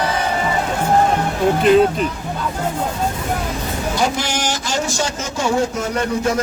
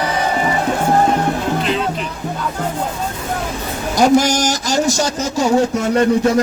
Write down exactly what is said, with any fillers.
òkè òkè. ọmọ haúsá kan kọ̀wé kan lẹ́nu jọ